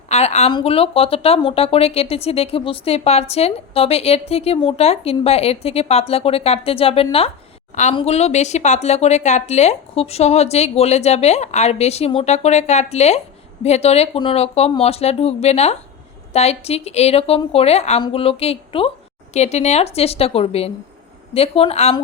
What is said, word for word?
আর আমগুলো কতটা মোটা করে কেটেছি দেখে বুঝতেই পারছেন। তবে এর থেকে মোটা কিংবা এর থেকে পাতলা করে কাটতে যাবেন না। আমগুলো বেশি পাতলা করে কাটলে খুব সহজেই গলে যাবে, আর বেশি মোটা করে কাটলে ভেতরে কোনো রকম মশলা ঢুকবে না। তাই ঠিক এই রকম করে আমগুলোকে একটু কেটে নেওয়ার চেষ্টা করবেন। দেখুন আম